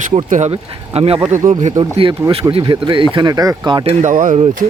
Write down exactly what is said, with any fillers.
করতে হবে। আমি আপাতত ভেতর দিয়ে প্রবেশ করছি। ভেতরে এইখানে একটা কার্টেন দেওয়া রয়েছে,